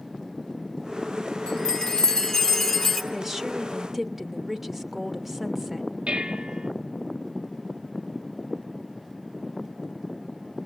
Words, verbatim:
They've surely been dipped in the richest gold of sunset.